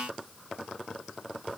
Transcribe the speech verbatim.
(no speech)